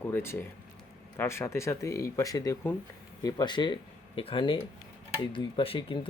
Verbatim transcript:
করেছে। তার সাথে সাথে এই পাশে দেখুন, এ পাশে এখানে এই দুই পাশে কিন্তু